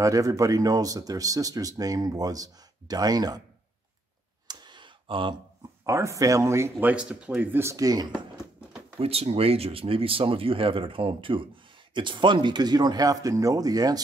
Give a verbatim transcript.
Not everybody knows that their sister's name was Dinah. Uh, our family likes to play this game, Wits and Wagers. Maybe some of you have it at home too. It's fun because you don't have to know the answer.